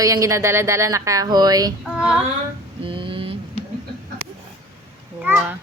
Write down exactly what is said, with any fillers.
Yung ginadala-dala na kahoy. Mm. Wow.